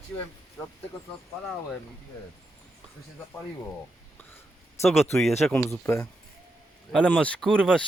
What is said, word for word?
Wróciłem od tego, co odpalałem i wiesz, to się zapaliło. Co gotujesz? Jaką zupę? Ale masz kurwa